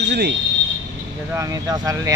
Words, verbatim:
Sini. Kita angin tak salah.